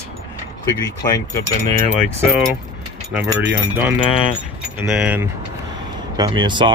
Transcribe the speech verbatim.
clickety clanked up in there like so. And I've already undone that. And then got me a socket.